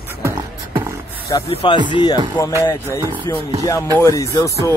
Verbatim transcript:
Já fazia comédia e filme de amores, eu sou